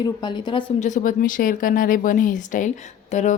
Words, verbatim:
रुपाली. तर आज तुमच्यासोबत मी शेअर करणार आहे बन हेअरस्टाईल. तर